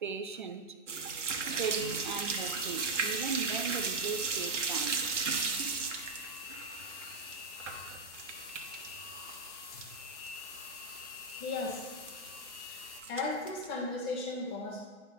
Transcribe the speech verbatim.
patient, steady, and hopeful, even when the results take time. Yes, as this conversation goes